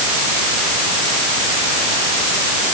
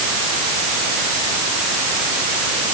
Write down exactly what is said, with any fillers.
(no speech)